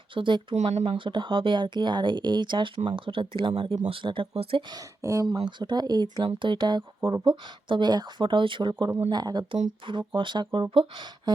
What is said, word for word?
শুধু একটু মানে মাংসটা হবে আর কি। আর এই জাস্ট মাংসটা দিলাম আর কি, মশলাটা কষে মাংসটা এই দিলাম। তো এটা করব, তবে এক ফোঁটাও ঝোল করব না, একদম পুরো কষা করব।